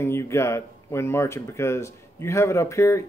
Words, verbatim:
you got when marching, because you have it up here,